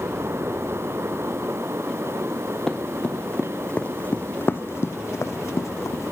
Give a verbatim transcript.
(no speech)